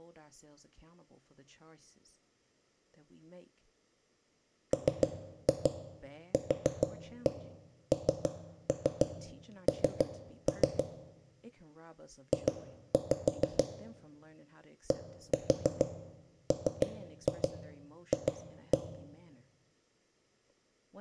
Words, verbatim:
hold ourselves accountable for the choices that we make, bad or challenging. Teaching our children to be perfect, it can rob us of joy and keep them from learning how to accept disappointment and expressing their emotions in a healthy manner.